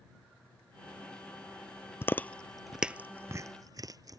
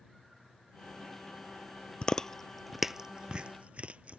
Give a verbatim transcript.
(no speech)